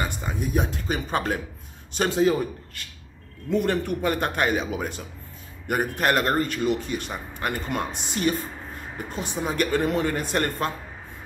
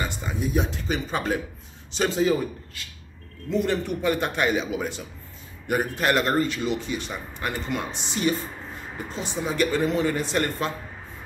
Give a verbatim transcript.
Understand? You, you're tackling problem. So him say, yo, move them two pallet of tile go over there, so. You get the tile going to reach a location and they come out safe. The customer get when the money they sell it for.